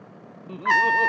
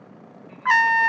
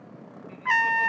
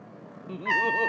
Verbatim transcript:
(no speech)